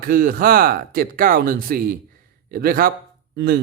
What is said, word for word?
คือห้าเจ็ดเก้าหนึ่งสี่เห็นไหมครับหนึ่ง